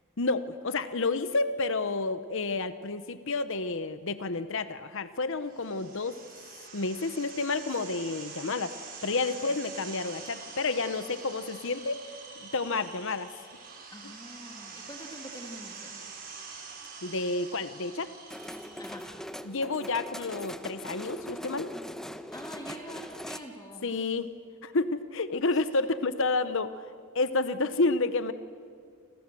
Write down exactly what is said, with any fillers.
No, o sea, lo hice, pero eh, al principio de, de cuando entré a trabajar. Fueron como dos meses, si no estoy mal, como de llamadas. Pero ya después me cambiaron a chat. Pero ya no sé cómo se siente tomar llamadas. Ah, ¿y cuánto tiempo tienes en eso? ¿De cuál? ¿De chat? Ajá. Llevo ya como tres años, si no estoy mal. Ah, lleva tiempo. Sí. Y creo que hasta ahorita me está dando esta situación de que me